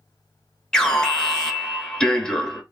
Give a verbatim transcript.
Danger.